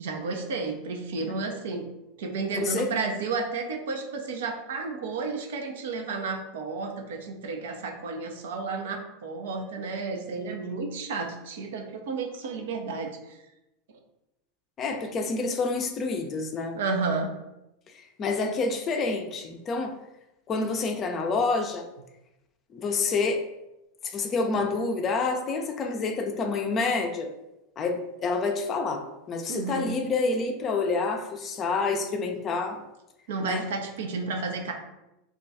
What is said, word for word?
Já gostei, prefiro assim. Que vendedor no Você Brasil, até depois que você já pagou, eles querem te levar na porta para te entregar a sacolinha só lá na porta, né? Isso aí é muito chato, tira totalmente sua liberdade. é, porque é assim que eles foram instruídos, né? Aham. Mas aqui é diferente. Então, quando você entra na loja, você, se você tem alguma dúvida, ah, você tem essa camiseta do tamanho médio? Aí ela vai te falar. Mas você tá Uhum. livre a ir para olhar, fuçar, experimentar. Não vai ficar te pedindo para fazer